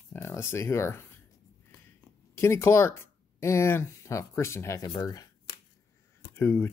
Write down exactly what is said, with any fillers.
Uh, let's see who are Kenny Clark and oh, Christian Hackenberg, who